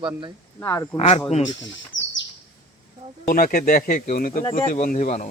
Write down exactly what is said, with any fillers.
না আর কোনো ওনাকে দেখে কেউ, উনি তো প্রতিবন্ধী মানুষ।